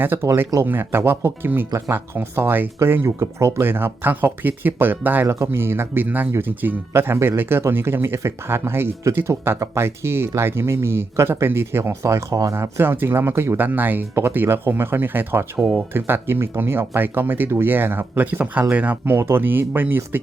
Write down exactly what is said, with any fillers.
แม้จะตัวเล็กลงเนี่ยแต่ว่าพวกกิมมิคหลักๆของซอยก็ยังอยู่เกือบครบเลยนะครับทั้งคอกพิทที่เปิดได้แล้วก็มีนักบินนั่งอยู่จริงๆแล้วแถมเบดเลเกอร์ตัวนี้ก็ยังมีเอฟเฟกต์พาร์ทมาให้อีกจุดที่ถูกตัดออกไปที่ลายนี้ไม่มีก็จะเป็นดีเทลของซอยคอนะครับซึ่งจริงๆแล้วมันก็อยู่ด้านในปกติแล้วคงไม่ค่อยมีใครถอดโชว์ถึงตัดกิมมิคตรงนี้ออกไปก็ไม่ได้ดูแย่นะครับและที่สำคัญเลยนะครับโมตัวนี้ไม่มีสติก